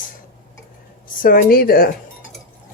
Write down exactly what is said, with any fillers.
So I need a